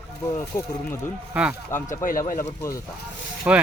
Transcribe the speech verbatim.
कोकरूमधून हां आमच्या पहिल्या बैलावर पोहोच होता. होय